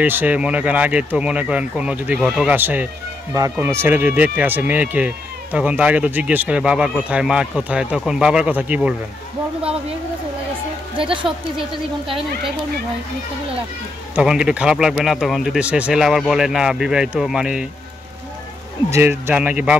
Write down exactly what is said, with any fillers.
এসে মনে করেন আগে তো মনে করেন কোনো যদি ঘটক আসে বা কোনো ছেলে যদি দেখতে আসে মেয়েকে, তখন তো আগে তো জিজ্ঞেস করে বাবা কোথায়, মা কোথায়, তখন বাবার কথা কি বলবেন? বলবো বাবা বিয়ে করে চলে গেছে, যেটা সত্যি, যেটা জীবন কাহিনী, ওটাই বলবো ভাই, মিথ্যা বলে রাখবো। তখন কিন্তু খারাপ লাগবে না? তখন যদি সে ছেলে আবার বলে না বিবাহিত, মানে যে যার নাকি বাবা